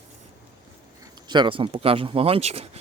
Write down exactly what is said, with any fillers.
Ще раз вам покажу вагончик.